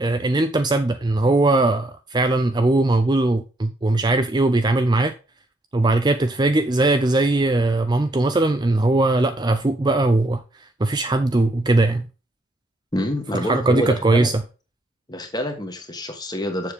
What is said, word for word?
آآ إن أنت مصدّق إن هو فعلًا أبوه موجود و ومش عارف إيه وبيتعامل معاه، وبعد كده بتتفاجئ زيّك زي مامته مثلًا إن هو لأ، فوق بقى وما فيش حد وكده يعني. إمم، ما أنا باقول لك فالحركة دي هو كانت دخّلك كويسة. دخّلك مش في الشخصية، ده